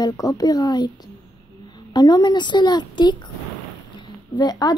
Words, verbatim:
על קופירייט. אני לא מנסה להעתיק ועד